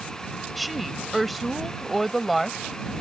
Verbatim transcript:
She, Ursule, or the lark